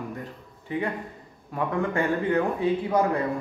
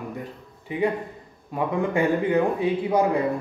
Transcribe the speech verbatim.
मंदिर, ठीक है। वहाँ पे मैं पहले भी गया हूँ, एक ही बार गया हूँ।